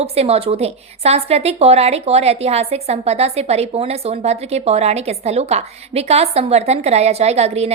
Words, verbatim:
रूप से मौजूद हैं। सांस्कृतिक, पौराणिक और ऐतिहासिक संपदा से परिपूर्ण सोनभद्र के पौराणिक स्थलों का विकास संवर्धन कराया जाएगा। ग्रीन